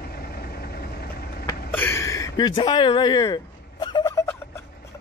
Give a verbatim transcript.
Your tire right here.